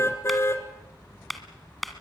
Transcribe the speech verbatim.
(no speech)